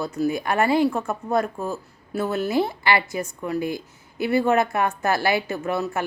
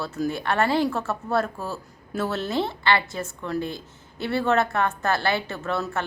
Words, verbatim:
అవుతుంది. అలానే ఇంకో కప్పు వరకు నువ్వుల్ని యాడ్ చేసుకోండి. ఇవి కూడా కాస్త లైట్ బ్రౌన్ కలర్